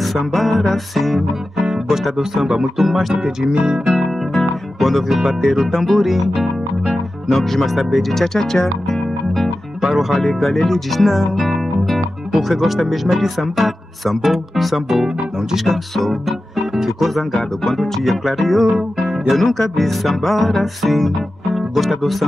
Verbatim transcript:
Sambar assim, gosta do samba muito mais do que de mim. Quando ouviu bater o tamborim, não quis mais saber de tchá-tchá-tchá. Para o ralegalho ele diz não, porque gosta mesmo é de sambar. Sambou, sambou, não descansou, ficou zangado quando o dia clareou. Eu nunca vi sambar assim, gosta do samba